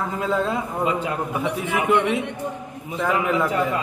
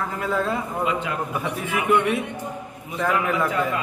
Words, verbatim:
में लगा और भतीजी को भी पैर में लग गया।